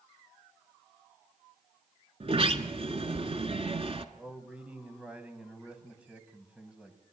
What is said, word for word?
Oh, reading and writing and arithmetic and things like